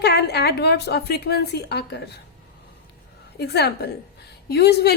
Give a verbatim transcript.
can adverbs of frequency occur? Example, usually